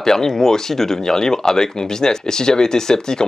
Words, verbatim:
permis moi aussi de devenir libre avec mon business. Et si j'avais été sceptique en